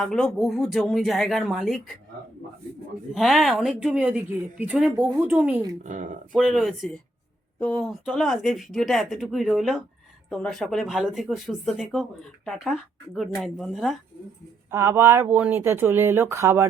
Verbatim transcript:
লাগলো বহু জমি জায়গার মালিক, হ্যাঁ অনেক জমি, ওদিকে পিছনে বহু জমি পড়ে রয়েছে। তো চলো আজকের ভিডিওটা এতটুকুই রইলো। তোমরা সকলে ভালো থেকো, সুস্থ থেকো, টাটা, গুড নাইট বন্ধুরা। আবার বর্ণিতা চলে এলো খাবার